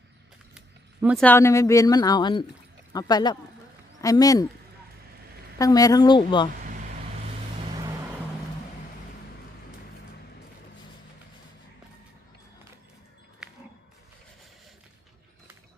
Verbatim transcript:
เมื่อเช้าในแม่เบนมันเอาอันเอาไปแล้วไอเม่นทั้งแม่ทั้งลูกบ่